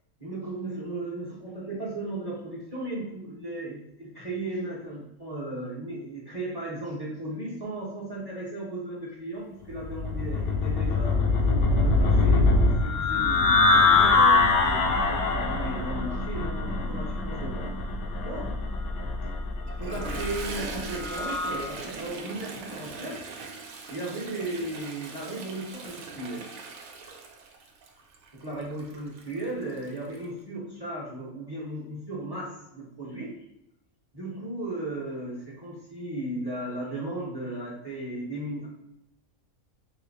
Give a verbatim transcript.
Une communauté ne ne se contentait pas seulement de la production, mais il, les, il, créait, euh, il créait par exemple des produits sans, sans s'intéresser aux besoins de clients, puisque la viande était déjà on a créé une conséquence, en mille neuf cent trente-sept, il y avait les, la révolution industrielle. Donc la révolution industrielle, il y avait une surcharge ou bien une surmasse de produits. Du coup, euh, c'est comme si la, la demande a été diminuée.